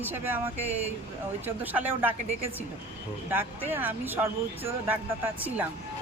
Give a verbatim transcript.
হিসেবে আমাকে ওই চোদ্দো সালেও ডাকে ডেকেছিল, ডাকতে আমি সর্বোচ্চ ডাকদাতা ছিলাম।